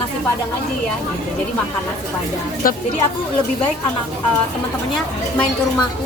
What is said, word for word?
nasi padang aja ya gitu. Jadi makan nasi padang. Jadi aku lebih baik anak uh, teman-temannya main ke rumahku